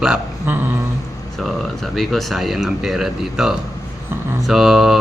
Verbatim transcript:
club. Uh-uh. So sabi ko sayang ang pera dito. Uh-uh. So